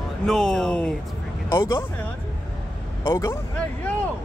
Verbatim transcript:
No. Ogre? Ogre? Hey, yo!